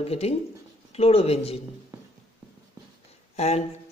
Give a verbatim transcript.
getting chlorobenzene, and